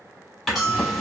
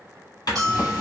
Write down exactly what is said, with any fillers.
(no speech)